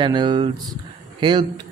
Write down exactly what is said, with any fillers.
channels helped